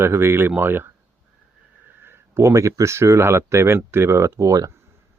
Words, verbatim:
hyvin ilmaa ja puomikin pysyy ylhäällä, ettei venttiilipöydät vuoja.